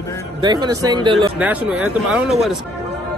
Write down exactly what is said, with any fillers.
They finna sing the national anthem. I don't know what it's